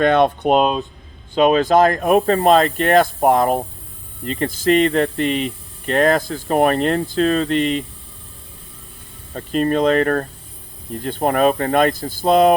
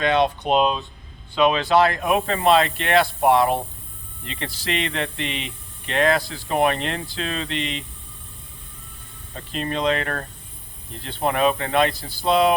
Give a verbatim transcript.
valve closed. So as I open my gas bottle, you can see that the gas is going into the accumulator. You just want to open it nice and slow.